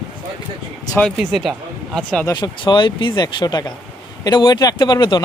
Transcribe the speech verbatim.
ছয় পিস এটা, আচ্ছা দর্শক ছয় পিস একশো টাকা। এটা ওয়েট রাখতে পারবে তো?